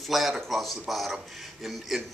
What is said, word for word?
flat across the bottom. In, in